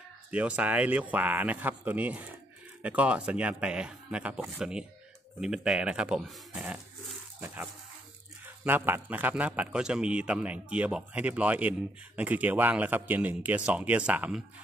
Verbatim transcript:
เลี้ยวซ้ายเลี้ยวขวานะครับตัวนี้แล้วก็สัญญาณแต่นะครับผมตัวนี้ตัวนี้เป็นแต่นะครับผมนะฮะนะครับหน้าปัดนะครับหน้าปัดก็จะมีตำแหน่งเกียร์บอกให้เรียบร้อย N นั่นคือเกียร์ว่างแล้วครับเกียร์หนึ่งเกียร์สองเกียร์สาม